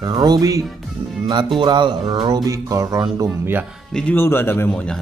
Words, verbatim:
Ruby natural, ruby corundum ya. Ini juga udah ada memonya.